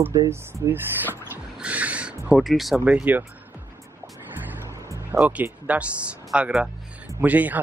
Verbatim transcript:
There's this hotel somewhere here. Okay, that's Agra. मुझे यहाँ